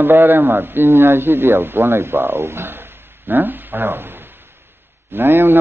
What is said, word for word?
ba re ma pinya shi tyaw tuan lai pa o. Nah? Nayang